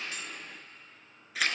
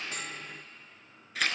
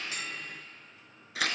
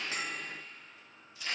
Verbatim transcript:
(no speech)